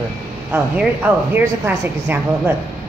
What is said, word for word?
Oh, here, oh, here's a classic example. Look,